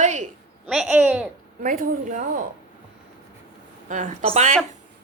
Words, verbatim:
เฮ้ยไม่เอ็ดไม่ถูกแล้วอ่ะต่อไป